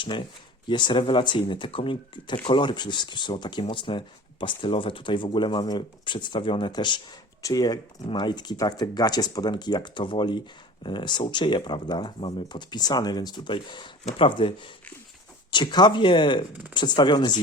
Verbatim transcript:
jest rewelacyjny. Te, te kolory przede wszystkim są takie mocne, pastelowe. Tutaj w ogóle mamy przedstawione też czyje majtki, tak, te gacie, spodenki, jak to woli, są czyje, prawda? Mamy podpisane, więc tutaj naprawdę ciekawie przedstawiony z